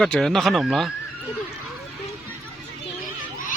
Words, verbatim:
ก็เจอนักขนมละ